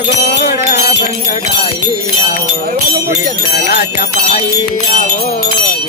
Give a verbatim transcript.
गोडा बंद गाई आवो विठ्ठलाच्या पायी आवो